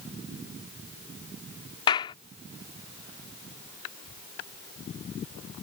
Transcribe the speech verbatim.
(no speech)